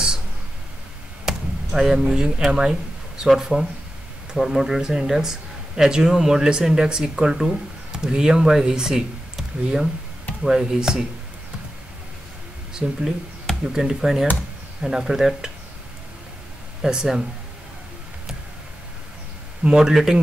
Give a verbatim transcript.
I am using M I short form for modulation index. As you know, modulation index equal to V M by V C. V M by V C. Simply you can define here, and after that S M. Modulating